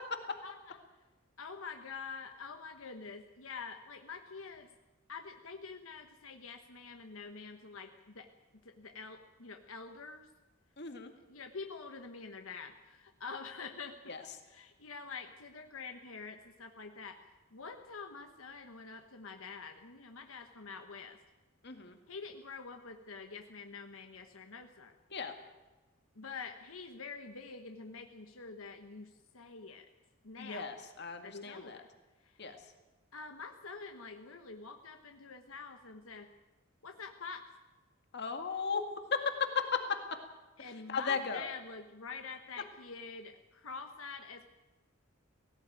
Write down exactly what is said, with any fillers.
Oh my God, oh my goodness. Yeah, like my kids, I did, they do know to say yes ma'am and no ma'am to like the, to the el, you know, elders. Mm-hmm. You know, people older than me and their dad. Um, yes. You know, like to their grandparents and stuff like that. One time my son went up to my dad, and you know, my dad's from out west. Mm-hmm. He didn't grow up with the yes ma'am, no ma'am, yes sir, no sir. Yeah. But he's very big into making sure that you say it. Now, yes, I understand that. Yes. Uh, my son, like, literally walked up into his house and said, "What's up, Pops?" Oh. And my How'd that go? dad looked right at that kid, cross-eyed as